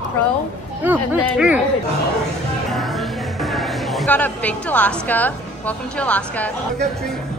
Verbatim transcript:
Pro, mm, and then mm, mm. Got a baked Alaska. Welcome to Alaska.